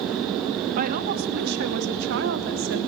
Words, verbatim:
I almost wish I was a child that said